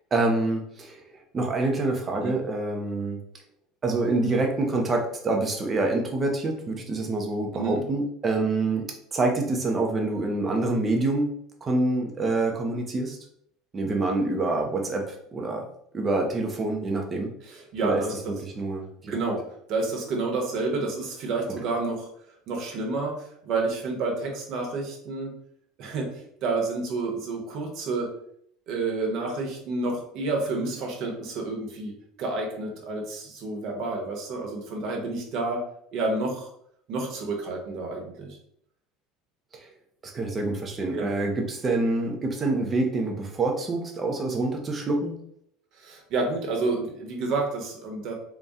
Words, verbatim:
Ähm, noch eine kleine Mhm. Frage. Ähm, also in direkten Kontakt, da bist du eher introvertiert, würde ich das jetzt mal so Mhm. behaupten. Ähm, zeigt sich das dann auch, wenn du in 'nem anderen Medium kon äh, kommunizierst? Nehmen wir mal an, über WhatsApp oder über Telefon, je nachdem. Ja, Oder da ist ist das das wirklich nur direkt? genau, da ist das genau dasselbe. Das ist vielleicht Okay. sogar noch noch schlimmer, weil ich finde, bei Textnachrichten, da sind so so kurze, äh, Nachrichten noch eher für Missverständnisse irgendwie geeignet als so verbal, weißt du? Also, von daher bin ich da eher noch noch zurückhaltender eigentlich. Das kann ich sehr gut verstehen. Ja. Äh, gibt's denn gibt's denn 'n Weg, den du bevorzugst, außer das runterzuschlucken? Ja gut, also wie gesagt, das, ähm, da